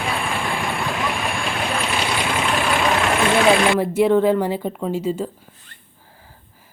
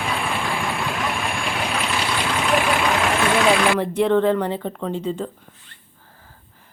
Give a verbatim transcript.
ನಮ್ಮ ಅಜ್ಜಿಯರೂರಲ್ಲಿ ಮನೆ ಕಟ್ಕೊಂಡಿದ್ದು.